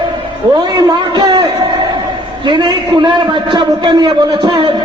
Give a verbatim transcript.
ওই মাকে যিনি কুলের বাচ্চা বুকে নিয়ে বলেছেন